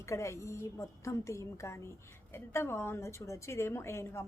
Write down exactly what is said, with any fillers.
ఇక్కడ ఈ మొత్తం థీమ్ కానీ ఎంత బాగుందో చూడొచ్చు. ఇదేమో ఏనుగమ్మ